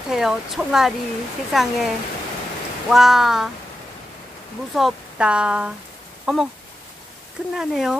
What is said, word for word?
같아요. 총알이 세상에. 와, 무섭다. 어머, 끝나네요.